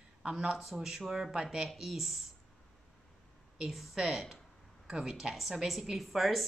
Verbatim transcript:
I'm not so sure, but there is a third curvature. So basically first